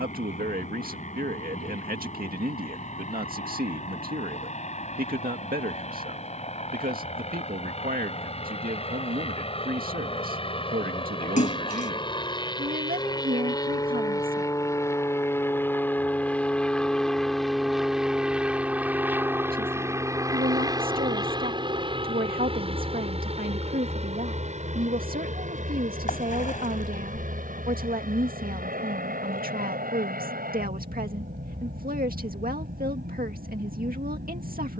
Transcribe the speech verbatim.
Up to a very recent period, an educated Indian could not succeed materially. He could not better himself, because the people required him to give unlimited free service, according to the old regime. We are living here for economy's sake. He will not stir a step toward helping his friend to find a crew for the yacht, and he will certainly refuse to sail with Armadale, or to let me sail with him on the trial cruise. Dale was present, and flourished his well-filled purse in his usual insufferable